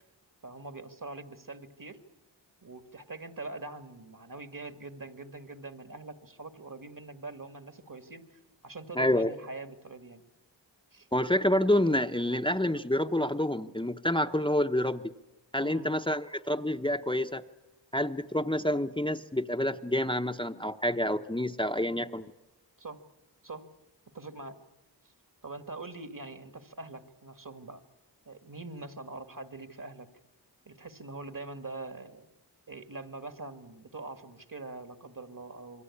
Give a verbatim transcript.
فهم بيأثروا عليك بالسلب كتير، وبتحتاج انت بقى دعم معنوي جامد جدا جدا جدا من اهلك واصحابك القريبين منك بقى اللي هم الناس الكويسين عشان تقدر تعيش ايوه. الحياه بالطريقه دي يعني. هو الفكرة برضو إن إن الأهل مش بيربوا لوحدهم، المجتمع كله هو اللي بيربي. هل أنت امم مثلا متربي في بيئة كويسة؟ هل بتروح مثلا في ناس بتقابلها في الجامعة مثلا أو حاجة أو كنيسة أو أيا يكن؟ صح صح، اتفق معاك. طب انت قول لي يعني انت في اهلك نفسهم بقى، مين مثلا اقرب حد ليك في اهلك اللي تحس ان هو اللي دايما ده إيه، لما مثلا بتقع في مشكلة لا قدر الله او